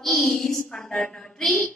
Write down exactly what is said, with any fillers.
is under the tree.